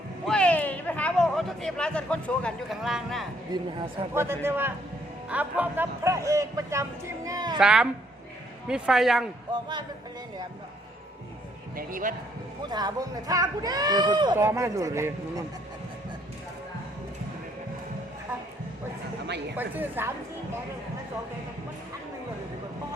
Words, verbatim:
โอ้ยไปหาว่าโอทุกทีมหลายสันคนโชว์กันอยู่ข้างล่างน่ะบินมหาชาติว่าแต่เดี๋ยวว่าอาพร้อมกับพระเอกประจำทีมงานสามมีไฟยังออกมาเป็นทะเลเหลืองเดี๋ยวนี้วัดผู้ถาเบิ้งเลยท่ากูเด้อคนต่อมาอยู่เลยนุ่นไปซื้อสามชิ้นแกเลยแล้วสองแกมันอันหนึ่งเลยเป็นพ่อ